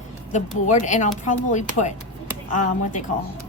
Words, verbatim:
the board, and I'll probably put um, what they call